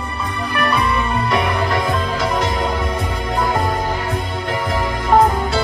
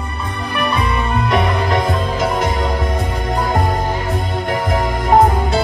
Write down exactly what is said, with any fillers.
(no speech)